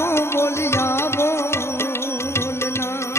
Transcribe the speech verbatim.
बोलिया बोलना।